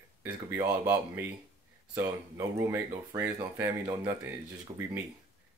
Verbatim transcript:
it's gonna be all about me. So no roommate, no friends, no family, no nothing. It's just gonna be me.